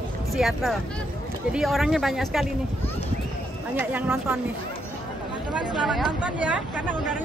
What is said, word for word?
Seattle. Jadi orangnya banyak sekali nih. Banyak yang nonton nih. Teman-teman selamat nonton ya, karena udaranya